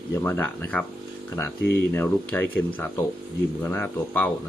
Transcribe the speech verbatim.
ยามาดะนะครับขณะที่แนวรุกใช้เคนซาโตะยิมกระหน้าตัวเป้า